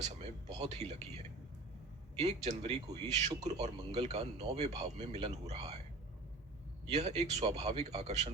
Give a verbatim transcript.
समय बहुत ही लकी है। एक जनवरी को ही शुक्र और मंगल का नौवें भाव में मिलन हो रहा है। यह एक स्वाभाविक आकर्षण